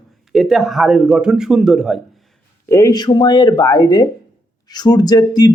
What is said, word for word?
এতে হাড়ের গঠন সুন্দর হয়। এই সময়ের বাইরে সূর্যের তীব্র